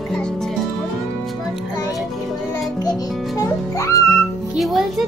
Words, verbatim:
কি বলছে